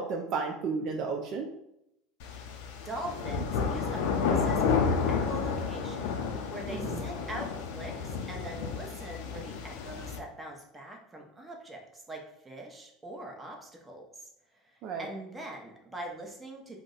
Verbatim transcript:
them find food in the ocean. Dolphins use a process called echolocation, where they send out clicks and then listen for the echoes that bounce back from objects like fish or obstacles. Right. And then, by listening to